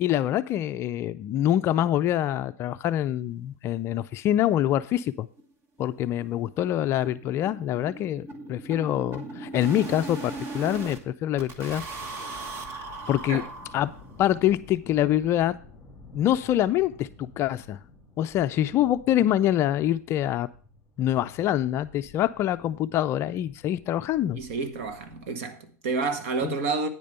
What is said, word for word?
Y la verdad que eh, nunca más volví a trabajar en, en- en oficina o en lugar físico, porque me, me gustó lo- la virtualidad. La verdad que prefiero, en mi caso particular, me prefiero la virtualidad, porque aparte, viste que la virtualidad no solamente es tu casa. O sea, si vos, vos querés mañana irte a Nueva Zelanda, te vas con la computadora y seguís Y trabajando. seguís trabajando, exacto. Te vas al otro lado